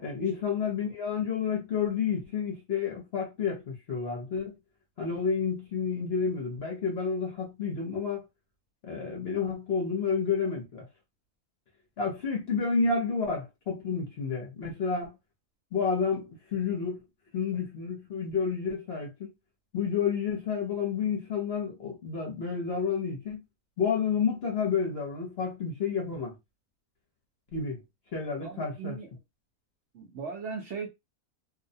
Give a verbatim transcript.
Yani insanlar beni yalancı olarak gördüğü için işte farklı yaklaşıyorlardı. Hani olayın içini incelemiyordum. Belki de ben orada haklıydım ama e, benim haklı olduğumu öngöremediler. Ya sürekli bir ön yargı var toplum içinde. Mesela bu adam şucudur, şunu düşünür, şu ideolojiye sahiptir. Bu ideolojiye sahip olan bu insanlar da böyle davrandığı için bu adamı mutlaka böyle davranır, farklı bir şey yapamaz gibi şeylerle karşılaştım. Bazen şey